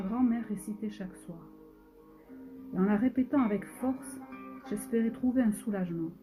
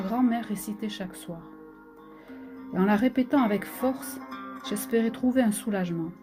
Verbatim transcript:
grand-mère récitait chaque soir. Et en la répétant avec force, j'espérais trouver un soulagement.